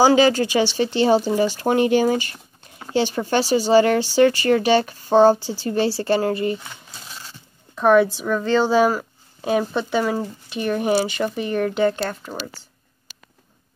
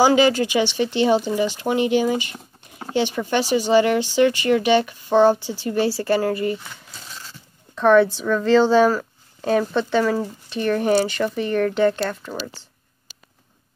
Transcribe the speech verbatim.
Undead, which has fifty health and does twenty damage. He has Professor's Letter. Search your deck for up to two basic energy cards. Reveal them and put them into your hand. Shuffle your deck afterwards.